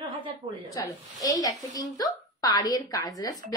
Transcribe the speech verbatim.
হাজার পড়ে যাবে। চলো এই দেখো কিন্তু পাড়ের কাজ,